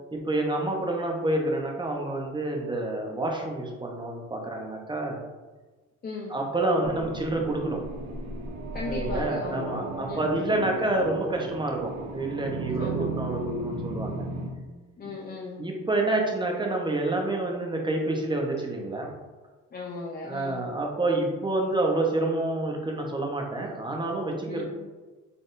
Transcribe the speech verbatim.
இப்போ எங்க அம்மா கூடலாம் போயிருக்கிறேனாக்கா, அவங்க வந்து இந்த வாஷ்ரூம் யூஸ் பண்ணணும்னு பார்க்குறாங்கனாக்கா, ம். அப்பதான் வந்து நம்ம சில்ற குடுக்கணும். சரிங்களா? கண்டிப்பாங்க. ஆமா. ஆமா. அப்ப ம். அது இல்லனாக்கா ரொம்ப கஷ்டமா இருக்கும். இல்ல நீ இவ்வளோ ம். குடுக்கணும், அவ்வளோ குடுக்கணும்னு சொல்லுவாங்க. ம், ம். இப்ப என்ன ஆச்சுனாக்கா, நம்ம எல்லாமே வந்து இந்த கைபேசியிலே வந்துருச்சு இல்லைங்களா? ஆமாங்க. அ ம். அப்போ இப்போ வந்து அவ்வளோ சிரமம் இருக்குன்னு நான் சொல்ல மாட்டேன். ஆனாலும் வச்சுக்கிறது ம்.